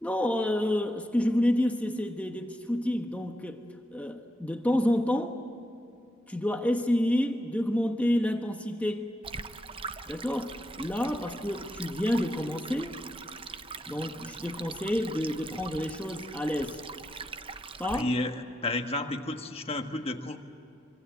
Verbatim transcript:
Non, euh, ce que je voulais dire, c'est c'est des, des petits footings. Donc, euh, de temps en temps, tu dois essayer d'augmenter l'intensité. D'accord? Là, parce que tu viens de commencer, donc je te conseille de, de prendre les choses à l'aise. Pas? Puis, euh, par exemple, écoute, si je fais un peu de courte